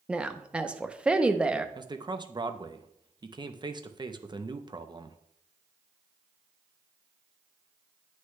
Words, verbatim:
Now, as for Finney there, As they crossed Broadway, he came face to face with a new problem.